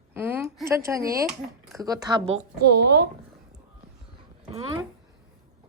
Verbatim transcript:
응? 천천히. 그거 다 먹고. 응?